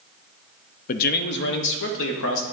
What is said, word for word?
But Jimmy was running swiftly across